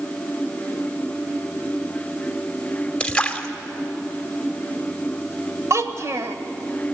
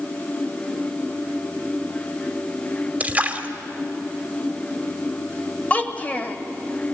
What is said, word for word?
Eight turn.